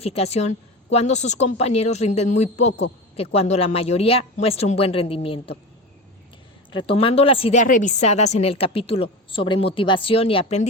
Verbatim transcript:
calificación cuando sus compañeros rinden muy poco que cuando la mayoría muestra un buen rendimiento. Retomando las ideas revisadas en el capítulo sobre motivación y aprendizaje,